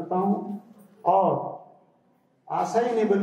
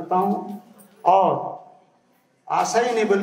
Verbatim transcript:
हूँ और आशा ही नहीं